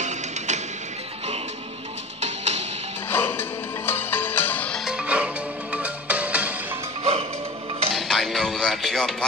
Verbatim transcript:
I know that you're